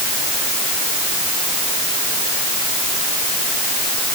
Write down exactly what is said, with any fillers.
(no speech)